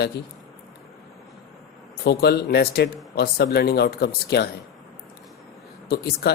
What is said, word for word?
की focal, nested और सब लर्निंग आउटकम्स क्या हैं। तो इसका